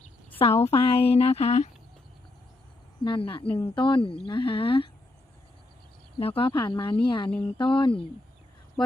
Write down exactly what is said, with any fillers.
เสาไฟนะคะนั่นน่ะหนึ่งต้นนะคะแล้วก็ผ่านมาเนี่ยหนึ่งต้น